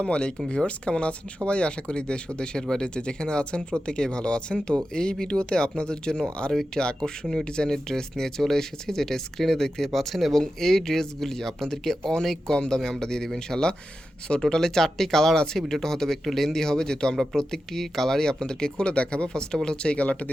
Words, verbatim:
আসসালামু আলাইকুম ভিউয়ার্স, কেমন আছেন সবাই? আশা করি দেশ ও দেশের বাইরে যে যেখানে আছেন প্রত্যেকেই ভালো আছেন। তো এই ভিডিওতে আপনাদের জন্য আরও একটি আকর্ষণীয় ডিজাইনের ড্রেস নিয়ে চলে এসেছি, যেটা স্ক্রিনে দেখতে পাচ্ছেন, এবং এই ড্রেসগুলি আপনাদেরকে অনেক কম দামে আমরা দিয়ে দেবো ইনশাল্লাহ। সো টোটালি চারটি কালার আছে, ভিডিওটা হয়তো একটু লেন্দি হবে যেহেতু আমরা প্রত্যেকটি কালারই আপনাদেরকে খুলে দেখাবো। ফার্স্ট অফ অল হচ্ছে এই কালারটা